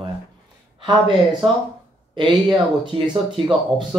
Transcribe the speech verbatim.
합에서 A하고 D에서 D가 없어.